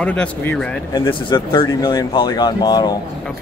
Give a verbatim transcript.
Autodesk V-Red. And this is a thirty million polygon model. Okay.